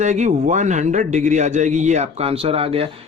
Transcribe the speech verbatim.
जाएगी one hundred degree आ जाएगी। ये आपका आंसर आ गया।